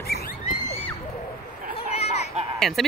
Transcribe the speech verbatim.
Hands.